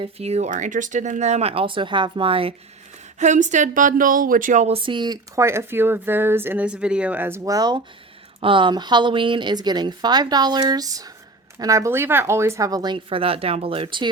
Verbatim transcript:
if you are interested in them. I also have my Homestead bundle, which y'all will see quite a few of those in this video as well. Um, Halloween is getting five dollars, and I believe I always have a link for that down below too.